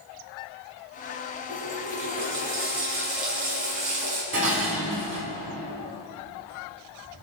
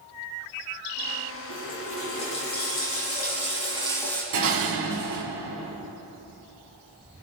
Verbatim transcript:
(no speech)